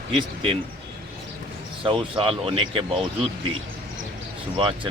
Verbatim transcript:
इस दिन सौ साल होने के बावजूद भी सुभाष